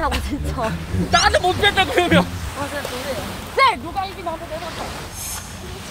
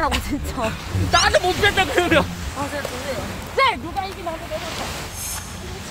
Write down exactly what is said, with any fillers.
하고 진짜. 나는 못 뺀다 그러면. 아, 그냥 노래요. 네, 누가 이기나 한번 해보자.